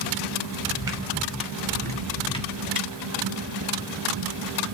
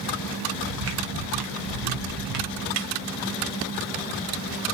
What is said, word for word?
(no speech)